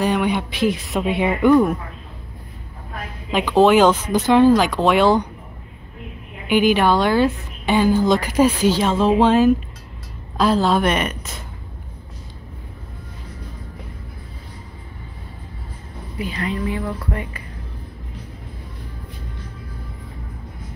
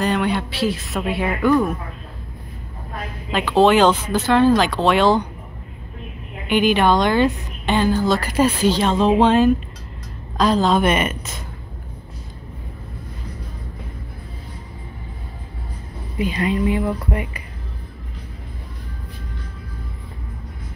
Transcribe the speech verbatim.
And then we have peace over here. Ooh. Like oils. This one is like oil. eighty dollars. And look at this yellow one. I love it. Behind me real quick.